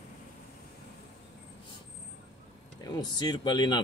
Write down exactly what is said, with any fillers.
Tem um circo ali na